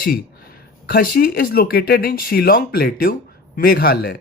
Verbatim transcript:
Khashi. Khashi is located in Shillong Plateau, Meghalaya.